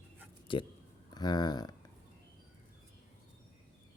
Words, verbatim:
เจ็ดห้า